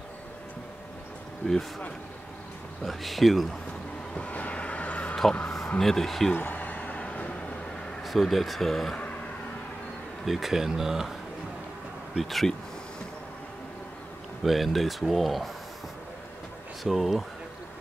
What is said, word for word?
with a hill top near the hill, so that uh, they can uh, retreat when there is war. So